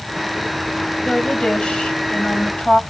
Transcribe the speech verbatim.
Fill the dish, and on the top